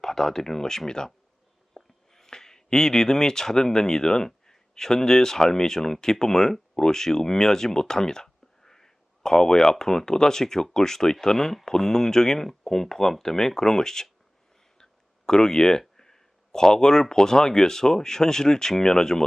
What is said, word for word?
받아들이는 것입니다. 이 리듬이 차단된 이들은 현재의 삶이 주는 기쁨을 오롯이 음미하지 못합니다. 과거의 아픔을 또다시 겪을 수도 있다는 본능적인 공포감 때문에 그런 것이죠. 그러기에 과거를 보상하기 위해서 현실을 직면하지 못